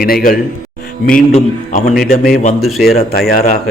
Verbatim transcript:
வினைகள் மீண்டும் அவனிடமே வந்து சேர தயாராக